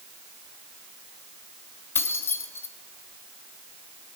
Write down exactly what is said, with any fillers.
(no speech)